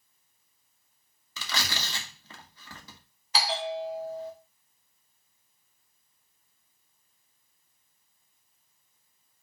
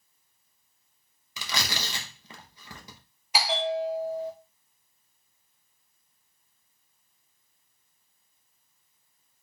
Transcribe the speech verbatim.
(no speech)